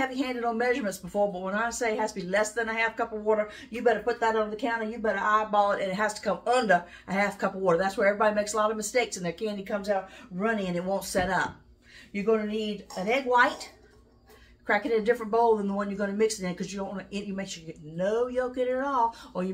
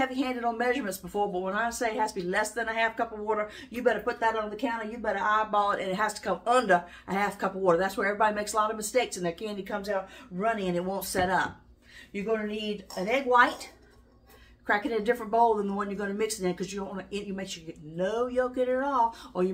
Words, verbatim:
heavy-handed on measurements before, but when I say it has to be less than a half cup of water, you better put that on the counter. You better eyeball it, and it has to come under a half cup of water. That's where everybody makes a lot of mistakes, and their candy comes out runny and it won't set up. You're going to need an egg white. Crack it in a different bowl than the one you're going to mix it in, because you don't want to. You make sure you get no yolk in it at all, or you